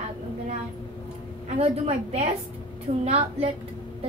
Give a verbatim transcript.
I'm gonna I'm gonna do my best to not let